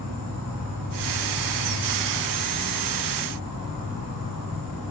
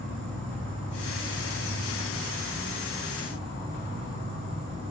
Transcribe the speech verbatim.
(no speech)